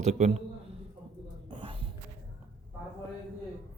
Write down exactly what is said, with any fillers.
থাকবেন।